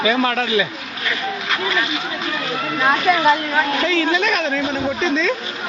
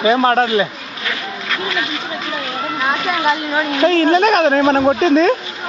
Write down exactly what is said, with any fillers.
ఏం మాట్లాడలే. ఇల్లనే కదా మనం కొట్టింది.